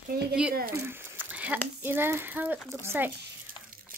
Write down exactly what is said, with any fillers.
Can you get you, the... Ha, you know how it looks like